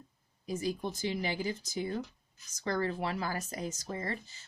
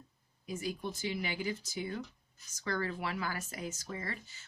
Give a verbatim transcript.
is equal to negative two, square root of one minus a squared.